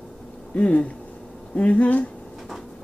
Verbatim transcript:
Mm. Mm-hmm.